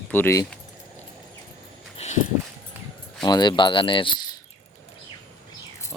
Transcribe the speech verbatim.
পুরি আমাদের বাগানের